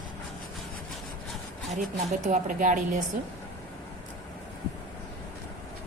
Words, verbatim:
આ રીતના બધું આપણે ગાળી લેશું.